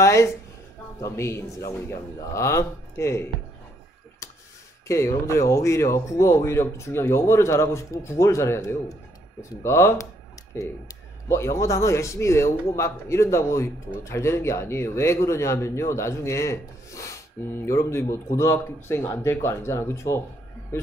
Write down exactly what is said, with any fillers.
the means라고 얘기합니다. 오케이. 오케이. 여러분들의 어휘력, 국어 어휘력도 중요하면 영어를 잘하고 싶으면 국어를 잘해야 돼요. 그렇습니까? 오케이. 뭐 영어 단어 열심히 외우고 막 이런다고 잘 되는 게 아니에요. 왜 그러냐 하면요, 나중에 음, 여러분들이 뭐 고등학생 안 될 거 아니잖아, 그쵸?